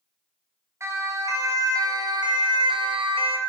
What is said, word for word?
(no speech)